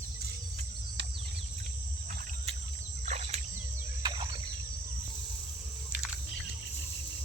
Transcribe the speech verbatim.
(no speech)